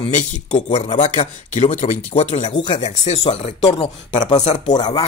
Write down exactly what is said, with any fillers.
México, Cuernavaca, kilómetro veinticuatro en la aguja de acceso al retorno para pasar por abajo